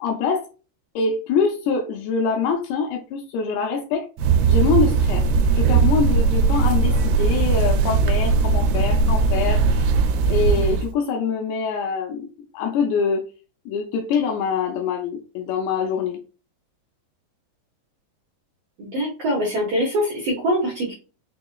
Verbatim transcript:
en place et plus je la maintiens et plus je la respecte, j'ai moins de stress. Je perds moins de, de temps à me décider euh, quoi faire, comment faire, quand faire. Et du coup, ça me met euh, un peu de, de, de paix dans ma, dans ma vie, et dans ma journée. D'accord, bah c'est intéressant. C'est c'est quoi en particulier